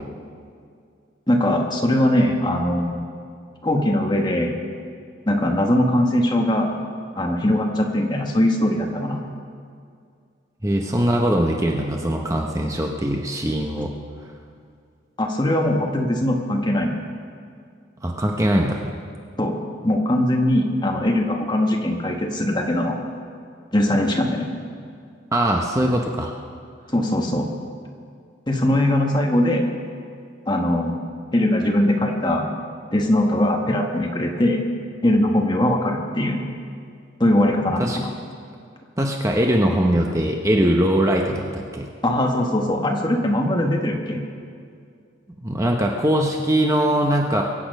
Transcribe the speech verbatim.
なんか、それはね、あの、飛行機の上で、なんか謎の感染症が、あの、広がっちゃってみたいな、そういうストーリーだったかな。えー、そんなこともできるんだ、謎の感染症っていうシーンを。あ、それはもう全くデスノート関係ないの。あ、関係ないんだ。もう完全に、あの、エルが他の事件解決するだけなの。じゅうさんにちかんでね。ああ、そういうことか。そうそうそう。で、その映画の最後で、あの、エルが自分で書いたデスノートがペラってめくれて、エルの本名がわかるっていう、そういう終わり方なんだ確か、よ。確か L の本名って L ローライトだったっけ？ああ、そうそうそう。あれ、それって漫画で出てるっけ？なんか公式のなんか